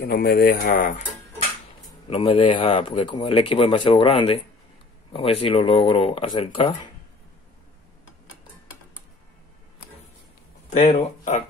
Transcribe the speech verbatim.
que no me deja, no me deja, porque como el equipo es demasiado grande, vamos a ver si lo logro acercar. Pero